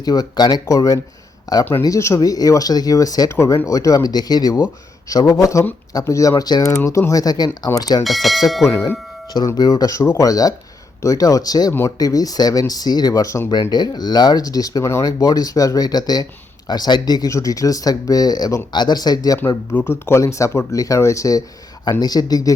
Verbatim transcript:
কীভাবে কানেক্ট করবেন আর আপনার নিজের ছবি এই ওয়াচটাতে কীভাবে সেট করবেন ওইটাও আমি দেখিয়ে দেব। সর্বপ্রথম আপনি যদি আমার চ্যানেলে নতুন হয়ে থাকেন আমার চ্যানেলটা সাবস্ক্রাইব করে নেবেন। চলুন ভিডিওটা শুরু করা যাক। তো এটা হচ্ছে মোট টিভি সেভেন সি রিভারসং ব্র্যান্ডের লার্জ ডিসপ্লে, মানে অনেক বড় ডিসপ্লে আসবে এটাতে, আর সাইড দিয়ে কিছু ডিটেলস থাকবে এবং আদার সাইড দিয়ে আপনার ব্লুটুথ কলিং সাপোর্ট লেখা রয়েছে, আর নিচের দিক দিয়ে